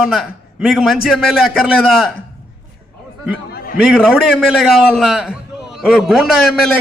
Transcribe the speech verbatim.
మీకు మంచి ఎమ్మెల్యే అక్కర్లేదా? మీకు రౌడీ ఎమ్మెల్యే కావాలనా? గూండా ఎమ్మెల్యే